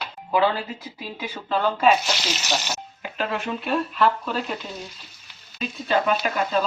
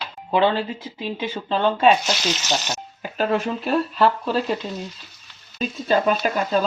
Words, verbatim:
ফোড়নে দিচ্ছি তিনটে শুকনো লঙ্কা, একটা তেজপাতা, একটা রসুনকে হাফ করে কেটে নিয়েছি, দিচ্ছি চার পাঁচটা কাঁচা